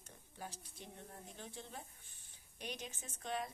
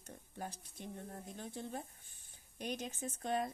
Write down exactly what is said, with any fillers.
তো প্লাস চিহ্ন না দিলেও চলবে। Eight x square